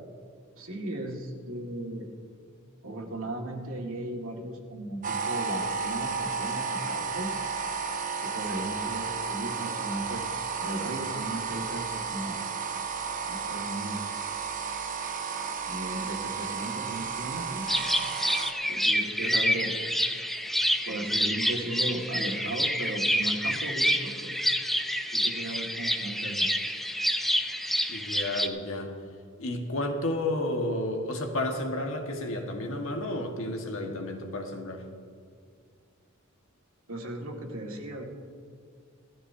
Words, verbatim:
Sí, es, eh, afortunadamente ahí hay varios como tipo zonas, zonas con cárteles que por el hecho de seguir conocimientos del rey, pues son países pues como, no sé, unos eh, entre setecientos y mil kilómetros. Y es algo, por así decirlo, alejado, pero como el campo abierto, pues sí quería ver cómo conocer eso. Ya, ya. ¿Y cuánto, o sea, para sembrarla, qué sería? ¿También a mano o tienes el aditamento para sembrar? Pues es lo que te decía,